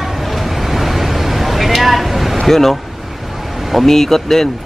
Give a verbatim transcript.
Yun oh. Umiikot din.